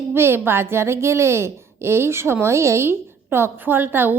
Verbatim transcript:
দেখবে বাজারে গেলে এই সময় এই টক ফলটা